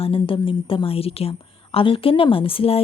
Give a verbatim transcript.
ആനന്ദം നിമിത്തമായിരിക്കാം അവൾക്കെന്നെ മനസ്സിലായി